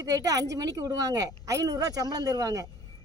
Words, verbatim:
போயிட்டு அஞ்சு மணிக்கு விடுவாங்க, ஐநூறுரூவா சம்பளம் தருவாங்க.